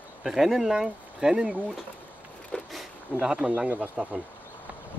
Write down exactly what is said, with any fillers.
brennen lang, brennen gut und da hat man lange was davon.